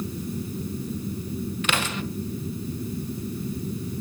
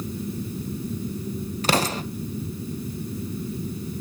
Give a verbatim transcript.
(no speech)